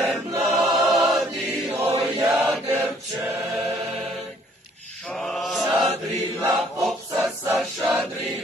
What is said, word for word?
Mladý ojaderček, šadrila, obsa sa šadrila.